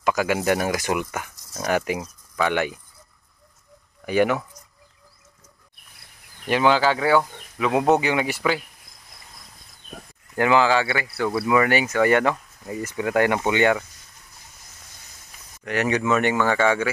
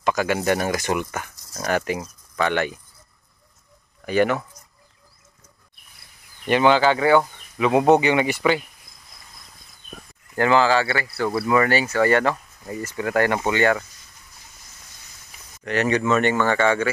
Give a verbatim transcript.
napakaganda ng resulta ng ating palay. Ayan o. Yan mga kagre o. Lumubog yung nag-spray. Yan mga kagre. So good morning. So ayan o. Nag-spray tayo ng foliar. Ayan, good morning mga kagre.